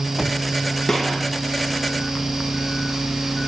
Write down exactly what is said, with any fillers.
(no speech)